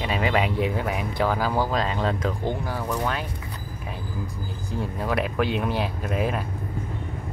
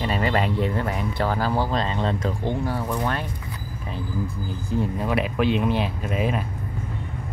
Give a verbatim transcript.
Cái này mấy bạn về mấy bạn cho nó mốt mấy bạn lên tược uống nó quái quái. Cái chỉ nhìn nó có đẹp có duyên lắm nha. Cái rễ nè.